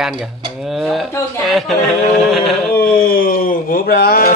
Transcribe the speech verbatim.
ăn kìa. Bố ra.